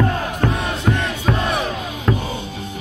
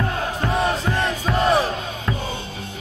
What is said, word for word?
(no speech)